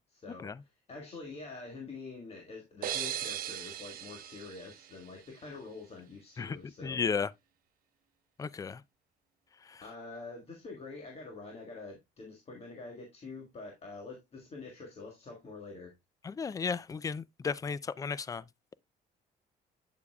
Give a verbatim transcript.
So okay. Actually, yeah, him being the main character is like more serious than like the kind of roles I'm used to. So yeah. Okay. Uh, this has been great. I gotta run. I got a dentist appointment I gotta get to, but uh, let this has been interesting. Let's talk more later. Okay, yeah, we can definitely talk more next time.